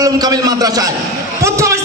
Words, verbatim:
কামিল মাদ্রাসায় প্রথম